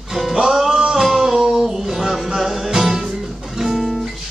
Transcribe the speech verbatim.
Oh, my mind.